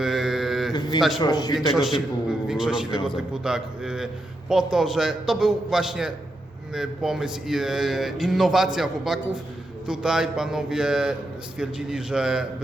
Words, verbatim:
w większości, w większości, tego typu, w większości tego typu tak, po to, że to był właśnie pomysł, innowacja chłopaków. Tutaj panowie stwierdzili, że